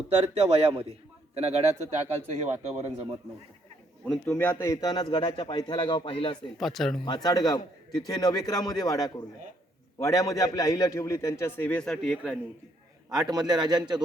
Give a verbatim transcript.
उतरत्या वयामध्ये त्यांना गडाचं त्या कालचं हे वातावरण जमत नव्हतं. म्हणून तुम्ही आता येतानाच गडाच्या पायथ्याला गाव पाहिलं असेल, पाचाड गाव. तिथे नवेकरामध्ये वाडा करून वाड्यामध्ये आपल्या आईला ठेवली, त्यांच्या सेवेसाठी एक राणी होती. आठ मधल्या राजांच्या